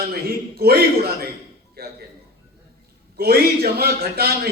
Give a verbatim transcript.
नहीं, कोई गुणा नहीं, क्या कहने, कोई जमा घटा नहीं।